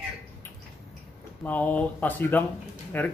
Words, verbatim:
Mau pas sidang, Erik